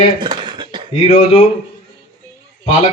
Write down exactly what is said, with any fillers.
ఈరోజు పాలక